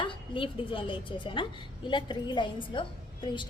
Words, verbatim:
Leaf డిజైన్లో ఇచ్చేసాను. ఇలా త్రీ లైన్స్లో త్రీ